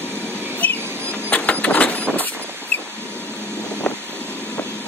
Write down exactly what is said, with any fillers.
(no speech)